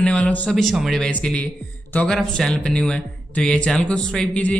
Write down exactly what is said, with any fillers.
करने वाला हूँ सभी शॉमी डिवाइस के लिए। तो अगर आप चैनल पर न्यू हैं तो ये चैनल को सब्सक्राइब कीजिए,